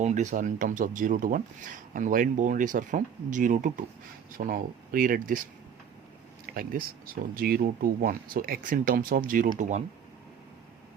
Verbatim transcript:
boundaries are in terms of zero to one and wide boundaries are from zero to two. So now rewrite this like this. So zero to one, so x in terms of zero to one,